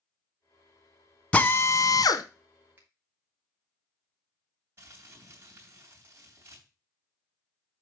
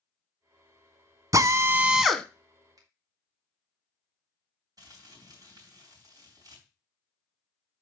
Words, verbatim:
(no speech)